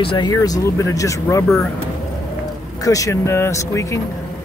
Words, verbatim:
As I hear is a little bit of just rubber cushion uh, squeaking.